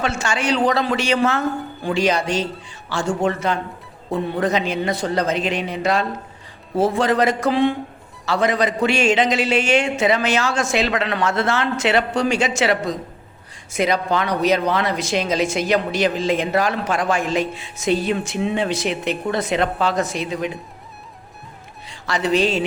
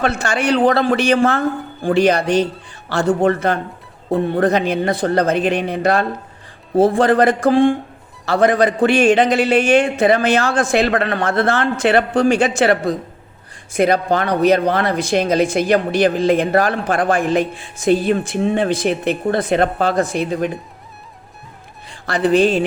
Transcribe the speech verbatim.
அவள் தரையில் ஓட முடியுமா? முடியாதே. அதுபோல்தான் உன் முருகன் என்ன சொல்ல வருகிறேன் என்றால், ஒவ்வொருவருக்கும் அவரவருக்குரிய இடங்களிலேயே திறமையாக செயல்படணும். அதுதான் சிறப்பு, மிகச்சிறப்பு. சிறப்பான உயர்வான விஷயங்களை செய்ய முடியவில்லை என்றாலும் பரவாயில்லை, செய்யும் சின்ன விஷயத்தை கூட சிறப்பாக செய்துவிடு. அதுவே